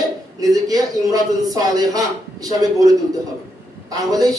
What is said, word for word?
নিজেকে ইমরাতুন সালেহা হিসাবে গড়ে তুলতে হবে, তাহলে